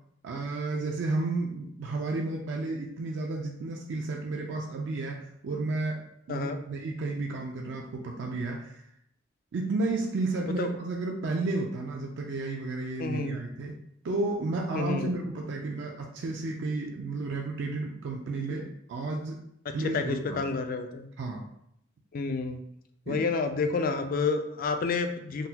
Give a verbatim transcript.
अ, जैसे हम हमारी मतलब पहले इतनी ज़्यादा जितना स्किल सेट मेरे पास अभी है और मैं हाँ, मतलब हाँ। नहीं कहीं भी काम कर रहा आपको पता भी है। इतना ही स्किल सेट मेरे मतलब पास अगर पहले होता ना जब तक एआई वगैरह ये हुँ, नहीं हुँ। आए थे, तो मैं हुँ, आराम से मेरे हुँ। को पता है कि मैं अच्छे से कहीं मतलब रेपुटेटेड कंपनी में आज अच्छे प्लेस हो पैकेज पे काम जाता। कर रहे होते। हाँ, हुँ। वही ये है ना, अब देखो ना, अब आपने जीव